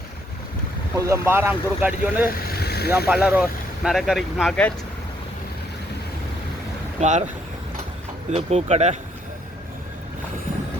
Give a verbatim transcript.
உதம் பாராம் குறுக்கு அடிச்சோண்டு இதுதான் பல்லரோ மரக்கறி மார்க்கெட். இது பூக்கடை.